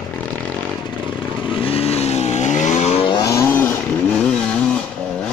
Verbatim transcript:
(no speech)